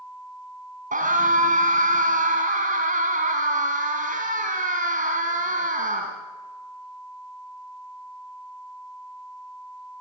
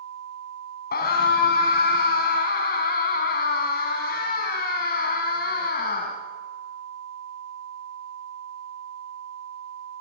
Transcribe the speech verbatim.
(no speech)